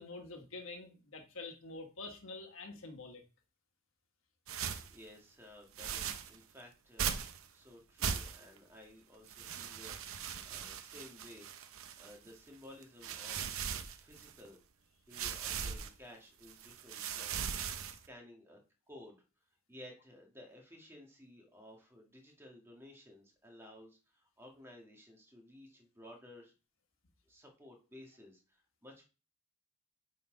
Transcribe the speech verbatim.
modes of giving that felt more personal and symbolic. Yes, uh, that is in fact uh, so true, and I also feel the uh, same way. Uh, the symbolism of physically offering cash is different from scanning a code, yet uh, the efficiency of uh, digital donations allows organizations to reach broader support bases much